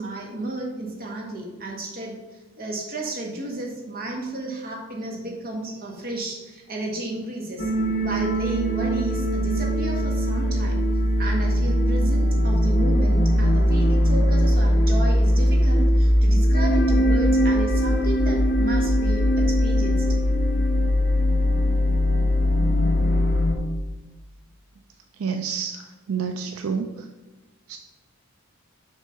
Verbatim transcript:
eye merge instantly, and stress, uh, stress reduces, mindful happiness becomes a fresh, energy increases, while vague worries disappear for some time, and I feel present of the moment, and the feeling focuses on joy is difficult to describe into words, and it's something that must be experienced. Yes, that's true.